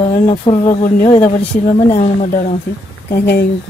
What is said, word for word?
नफुर्र गुड्ने हो, यतापट्टि शिरमा पनि आउन म डराउँछु। कहीँ कहीँ